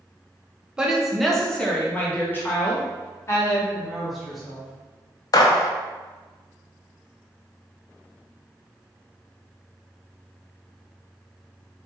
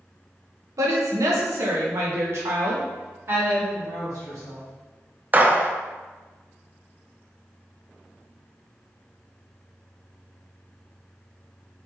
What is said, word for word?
But it's necessary, my dear child. And then roused herself.